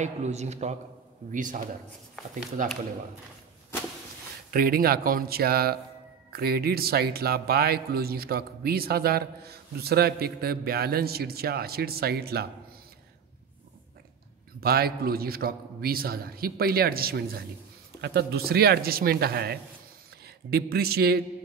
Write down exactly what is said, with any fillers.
Closing stock वीस हजार. आता इथं दाखवलं बघा, ट्रेडिंग अकाउंटच्या क्रेडिट साईटला बाय क्लोजिंग स्टॉक वीस हजार. दुसरा इफेक्ट बॅलन्स शीटच्या अशीट साईटला बाय क्लोजिंग स्टॉक वीस हजार. ही पहिली ॲडजस्टमेंट झाली. आता दुसरी ॲडजस्टमेंट आहे डिप्रिशिएट